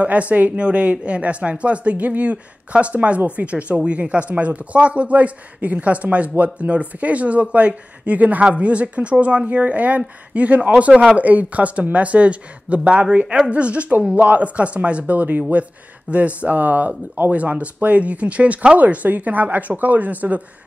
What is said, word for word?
S eight, Note eight, and S nine Plus, they give you customizable features. So you can customize what the clock looks like, you can customize what the notifications look like, you can have music controls on here, and you can also have a custom message, the battery. There's just a lot of customizability with this uh, always on display. You can change colors, so you can have actual colors instead of